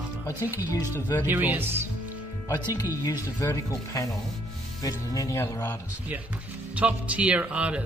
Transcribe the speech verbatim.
I think he used a vertical... Here he is. I think he used a vertical panel better than any other artist. Yeah. Top-tier artist.